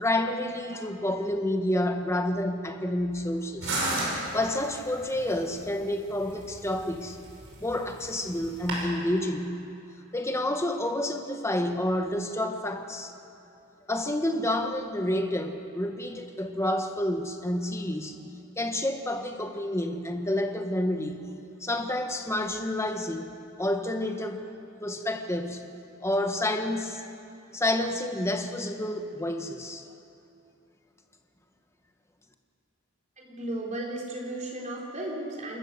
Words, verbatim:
primarily through popular media rather than academic sources. While such portrayals can make complex topics more accessible and engaging, they can also oversimplify or distort facts. A single dominant narrative, repeated across films and series, can shape public opinion and collective memory, sometimes marginalizing alternative perspectives or silence, silencing less visible voices. And global distribution of films and